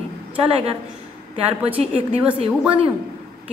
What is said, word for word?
ચાલ્યા કર્યા. ત્યાર પછી એક દિવસ એવું બન્યું